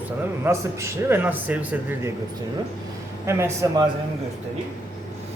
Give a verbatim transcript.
Sanırım nasıl pişirir ve nasıl servis edilir diye gösteriyor. Hemen size malzememi göstereyim.